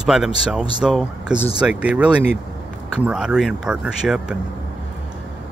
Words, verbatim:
by themselves though, because it's like they really need camaraderie and partnership, and